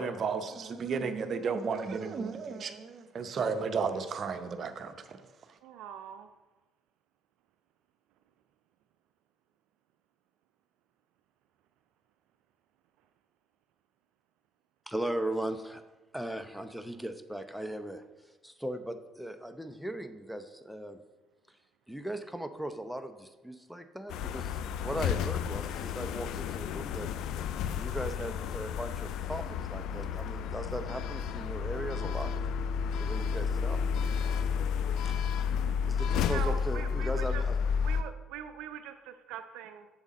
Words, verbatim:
involved since the beginning, and they don't want to get an invitation. And sorry, my dog is crying in the background. Hello, everyone. Uh, until he gets back, I have a story, but uh, I've been hearing you guys. Uh, do you guys come across a lot of disputes like that? Because what I heard was, since I walked into the room, that you guys have a bunch of problems like that. I mean, does that happen in your areas a lot? Where you guys sell? Is it because of the, you guys have... We were, we, we were just discussing